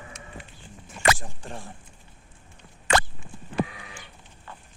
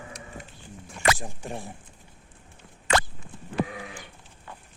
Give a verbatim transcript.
Жалттыраған.